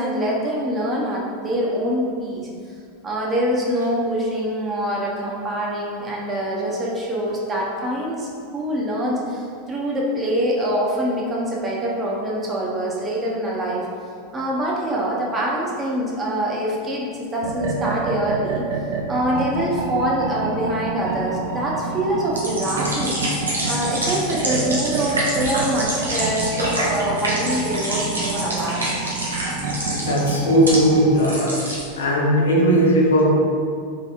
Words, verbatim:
and let them learn at their own pace. Uh, there is no pushing or comparing, and uh, research shows that kinds who learns through the play uh, often becomes a better problem solvers later in a life. Uh, but here, the parents think uh, if kids doesn't start early, uh, they will fall uh, behind others. That's fears of lacking. Uh, it is the root of so much stress which uh, only grows more apart. That's so true. And anyway, is it for